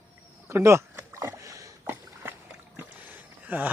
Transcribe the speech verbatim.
കൊണ്ടുവാ.